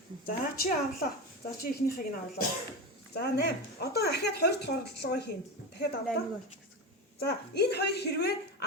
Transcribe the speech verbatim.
За чи авлаа. За чи ихнийхийг нь авлаа. За нэ. Одоо ахиад хоёр дахь орлогоо хийнэ. Дахиад авлаа. За энэ хоёр хэрвээ